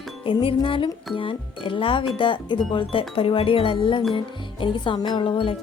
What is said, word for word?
എന്നിരുന്നാലും ഞാൻ എല്ലാവിധ ഇതുപോലത്തെ പരിപാടികളെല്ലാം ഞാൻ എനിക്ക് സമയമുള്ള പോലെ